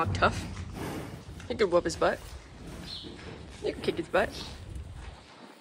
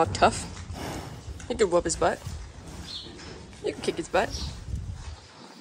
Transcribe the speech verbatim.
Tough. You can whoop his butt. You can kick his butt.